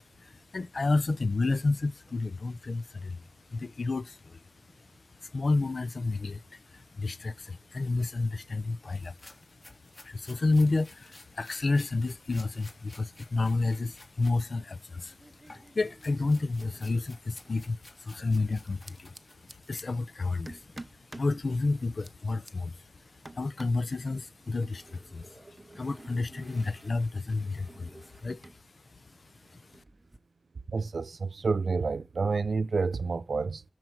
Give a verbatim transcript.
And I also think relationships today don't fail suddenly. They erode slowly. Small moments of neglect, distraction, and misunderstanding pile up. And social media accelerates this erosion because it normalizes emotional absence. Yet, I don't think the solution is quitting social media completely. It's about awareness, about choosing people over phones, about conversations without distractions, about understanding that love doesn't need an audience, right? Yes, that's absolutely right. Now I need to add some more points.